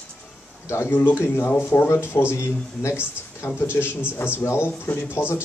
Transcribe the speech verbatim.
Are you looking now forward for the next competitions as well? Pretty positive.